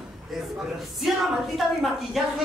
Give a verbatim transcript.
Desgraciada, maldita, mi maquillaje.